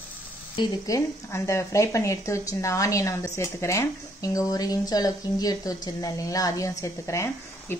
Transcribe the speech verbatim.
இதுக்கு அந்த ஃப்ரை பண்ணி எடுத்து வச்சிருந்த ஆனியனை வந்து சேர்த்துக்கிறேன். இங்கே ஒரு இன்ச் அளவுக்கு இஞ்சி எடுத்து வச்சுருந்தேன் இல்லைங்களா, அதையும் சேர்த்துக்கிறேன்.